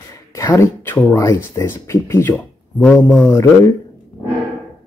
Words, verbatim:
characterized as pp죠. 뭐뭐를